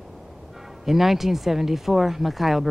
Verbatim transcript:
In nineteen seventy-four, Mikhail